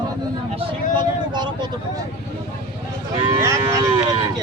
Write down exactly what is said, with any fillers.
শিং কতটুকু বড় কতটুকু